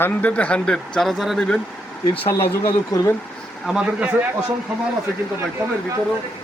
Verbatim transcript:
হান্ড্রেডে হান্ড্রেড যারা যারা নেবেন ইনশাল্লাহ যোগাযোগ করবেন। আমাদের কাছে অসংখ্য মাল আছে কিন্তু ভাই কমের ভিতরেও